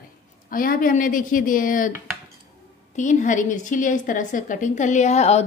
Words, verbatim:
और यहाँ पे हमने देखिए तीन हरी मिर्ची लिया, इस तरह से कटिंग कर लिया है और